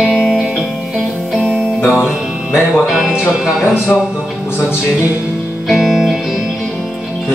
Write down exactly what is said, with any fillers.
넌 매번 아닌 척하면서도 웃었지.